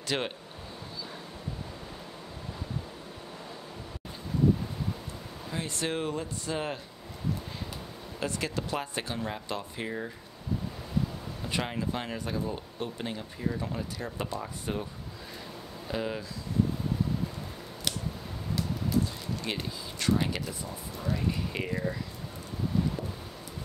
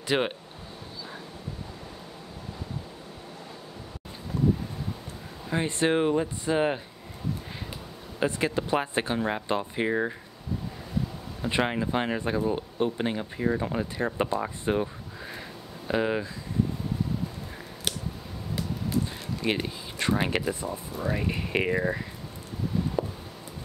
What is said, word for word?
Do it. Alright, so let's uh let's get the plastic unwrapped off here. I'm trying to find there's like a little opening up here. I don't want to tear up the box, so uh get, try and get this off right here.